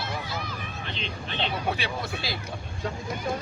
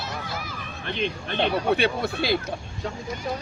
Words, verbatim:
Allí, allí, poussez, poussez.